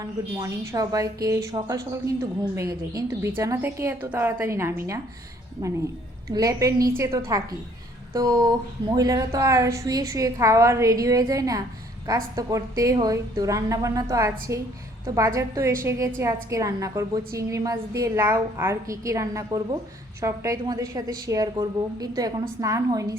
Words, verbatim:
Good morning সবাইকে। সকাল সকাল কিন্তু ঘুম ভেঙে যায়, কিন্তু বিছানা থেকে এত তাড়াতাড়ি নামি না, মানে ল্যাপের নিচে তো থাকি। তো মহিলারা তো আর শুয়ে শুয়ে খাওয়ার রেডি হয়ে যায় না, কাজ তো করতেই হয়। তো রান্নাবান্না তো আছেই। তো বাজার তো এসে গেছে, আজকে রান্না করব চিংড়ি মাছ দিয়ে লাউ, আর কি কি রান্না করব সবটাই তোমাদের সাথে শেয়ার করব। কিন্তু এখনও স্নান হয়নি,